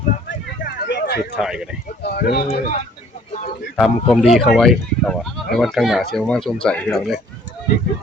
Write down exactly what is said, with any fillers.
สุดท้ายกันเลยเออทำความดีเข้าไว้เอาวะในวันข้างหน้าเสียมาชมใส่พี่น้องเลย